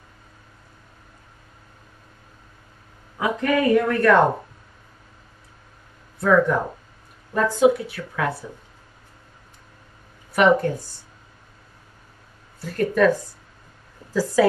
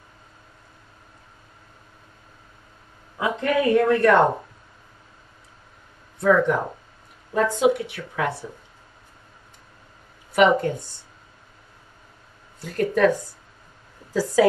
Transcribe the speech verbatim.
Okay, here we go. Virgo, let's look at your present. Focus. Look at this. The same.